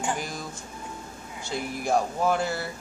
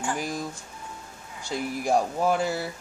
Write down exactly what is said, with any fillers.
move. So you got water,